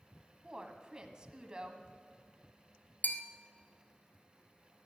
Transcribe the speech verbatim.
Poor Prince Udo.